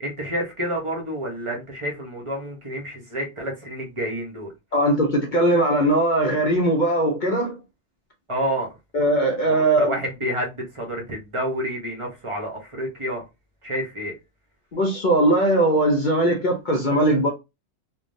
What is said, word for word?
انت شايف كده برضو، ولا انت شايف الموضوع ممكن يمشي ازاي الثلاث سنين الجايين دول؟ اه انت بتتكلم على ان هو غريمه بقى وكده. اه. آه اكتر آه واحد بيهدد صدارة الدوري، بينافسوا على افريقيا. شايف ايه؟ بص والله هو الزمالك يبقى الزمالك برضه.